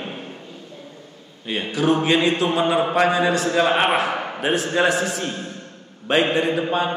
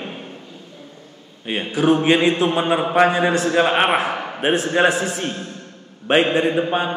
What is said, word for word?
Iya, kerugian itu menerpanya dari segala arah, dari segala sisi, baik dari depan